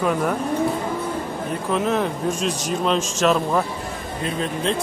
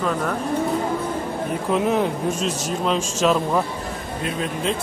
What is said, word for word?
Екіні бір жүз жиырма үш жарымға бербедім дейді.